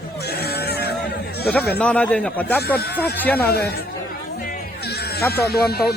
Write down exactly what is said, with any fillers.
แต่ถ้าเป็นนอนนะเจนอยากกระจับก็ทักเชียนอะไรถ้าตัวรวมตัว